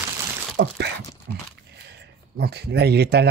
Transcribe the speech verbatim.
Hop. Donc là, il éteint la